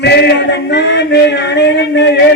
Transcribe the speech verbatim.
May